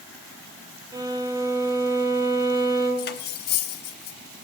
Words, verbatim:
(no speech)